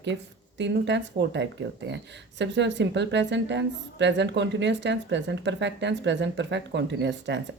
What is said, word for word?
के तीनों tens four type के होते हैं। सबसे simple present tense, present continuous tense, present perfect tense, present perfect continuous tense.